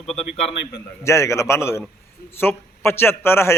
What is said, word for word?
ਪਤਾ ਵੀ ਕਰਨਾ ਹੀ ਪੈਂਦਾ। ਜਾਇਜ਼ ਗੱਲ ਬੰਨ ਦੋ ਇਹਨੂੰ। ਸੋ ਪਚੱਤਰ ਹਜ਼ਾਰ